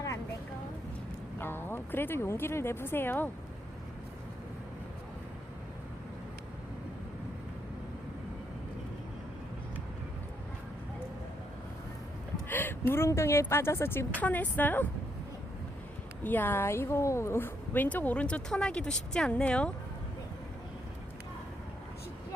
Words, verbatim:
안 될 거. 어, 그래도 용기를 내보세요. 물웅덩이에 빠져서 지금 턴했어요? 이야, 이거 왼쪽 오른쪽 턴하기도 쉽지 않네요.